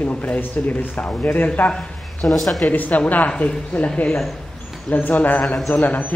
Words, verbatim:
presto di restauro. In realtà sono state restaurate quella che è la, la, zona, la zona laterale